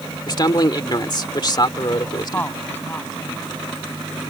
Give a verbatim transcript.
stumbling ignorance, which sought the road of wisdom.